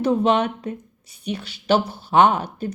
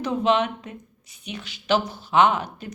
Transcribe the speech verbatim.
всіх штовхати,